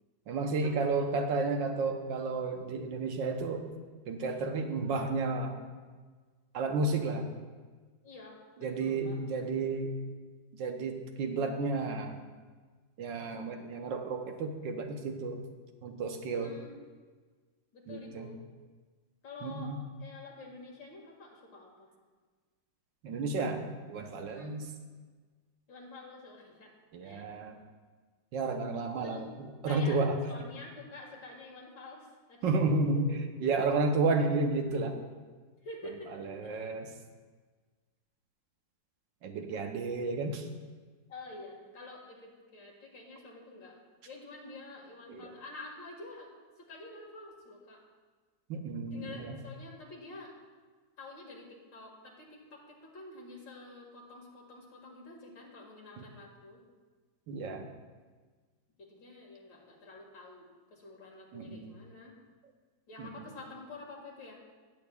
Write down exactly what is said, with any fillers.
Memang sih kalau katanya kata kalau di Indonesia itu di teater ini mbahnya alat musik lah. Iya, Jadi betul Mbak. jadi jadi kiblatnya yang yang rock rock itu kiblatnya ke situ untuk skill Hmm, betul itu. gitu. Kalau Mm-mm. kayak lagu Indonesianya kakak suka apa? Indonesia, Iwan Mm-mm. Fals. Iwan Fals suka. Ya, ya orang-orang lama lah, Kan orang kayak tua. suami aku kak sukanya Iwan Fals. Aduh. Ya orang-orang tua gitu gitulah. Iwan Fals, Ebit G Ade ya kan. Oh iya, kalau Ebit G Ade kayaknya suamiku enggak. Ya cuman dia Iwan Fals. Iya. Anak aku aja sukanya Iwan Fals loh kak. Dengar Mm-mm. soalnya tapi dia taunya dari TikTok. Tapi TikTok itu kan hanya sepotong sepotong sepotong gitu aja kan kalau mengenalkan lagu. Iya. Jadinya ya nggak nggak terlalu tahu keseluruhan lagunya kayak Mm-mm. gimana. Yang apa Mm-mm. pesawat tempur apa apa itu ya?